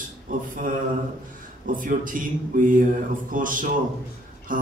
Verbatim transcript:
of uh, of your team. We uh, of course saw